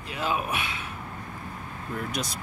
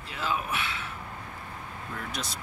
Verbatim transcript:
Yo, we're just